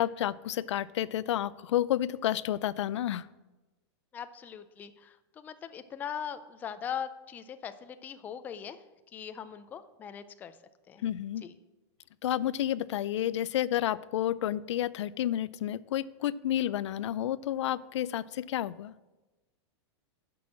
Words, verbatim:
आप चाकू से काटते थे तो आँखों को भी तो कष्ट होता था ना? एब्सोल्युटली। तो मतलब इतना ज़्यादा चीज़ें फैसिलिटी हो गई है कि हम उनको मैनेज कर सकते हैं। हुँ, हुँ। जी। तो आप मुझे ये बताइए जैसे अगर आपको ट्वेंटी या थर्टी मिनट्स में कोई क्विक मील बनाना हो तो वो आपके हिसाब से क्या होगा?